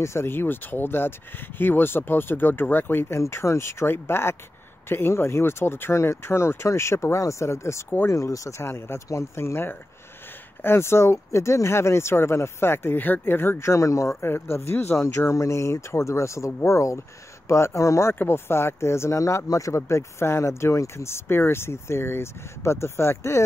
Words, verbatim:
He said he was told that he was supposed to go directly and turn straight back to England. He was told to turn turn turn his ship around instead of escorting the Lusitania. That's one thing there. And so it didn't have any sort of an effect. It hurt, it hurt German more, uh, the views on Germany toward the rest of the world. But a remarkable fact is, and I'm not much of a big fan of doing conspiracy theories, but the fact is,